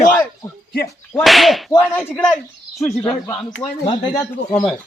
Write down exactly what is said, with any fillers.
કોઈ કોઈ કોઈ નહીં શીખડાય શું શીખડાય આનું કોઈ નહીં બંધ થઈ જતું તો